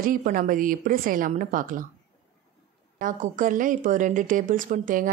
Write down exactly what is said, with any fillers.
சரி, இப்போ நம்ம இது எப்படி செய்யலாம்னு பார்க்கலாம். நான் குக்கரில் இப்போ ரெண்டு டேபிள் ஸ்பூன் தேங்காய்